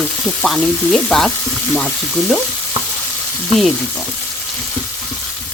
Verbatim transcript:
একটু পানি দিয়ে বাস মাছগুলো দিয়ে দিব।